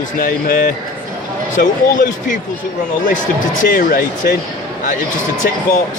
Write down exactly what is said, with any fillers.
His name here. So all those pupils that were on our list of deteriorating, uh, just a tick box.